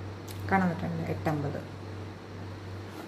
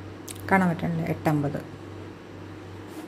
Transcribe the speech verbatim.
കാണാൻ പറ്റുന്നുണ്ട് എട്ടമ്പത്.